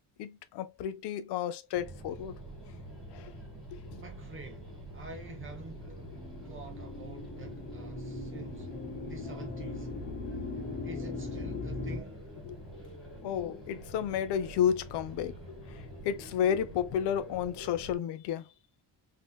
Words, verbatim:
It uh, pretty uh, straightforward. McRae, I haven't thought about that uh, since the seventies. Is it still a thing? Oh, it's uh, made a huge comeback. It's very popular on social media.